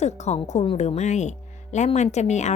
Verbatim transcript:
ตึกของคุณหรือไม่และมันจะมีอะไร